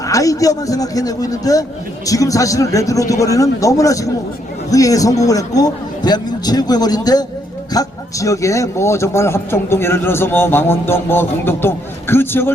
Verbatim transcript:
아이디어만 생각해내고 있는데 지금 사실은 레드로드 거리는 너무나 지금 흥행에 성공을 했고 대한민국 최고의 거리인데 각 지역에 뭐 정말 합정동 예를 들어서 뭐 망원동 뭐 공덕동 그 지역을